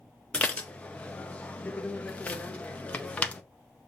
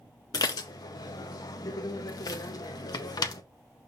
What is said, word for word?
(no speech)